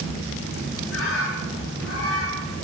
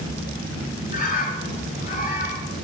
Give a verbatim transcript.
(no speech)